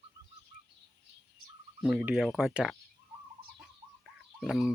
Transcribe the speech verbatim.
มือเดียวก็จะลำ